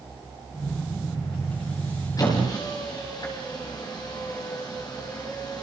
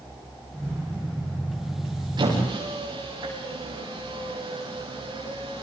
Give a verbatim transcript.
(no speech)